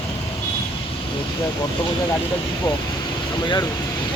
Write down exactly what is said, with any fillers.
ଦେଖିବା ଗତ ବର୍ଷ ଗାଡ଼ିଟା ଯିବ ଆମ ଇଆଡ଼ୁ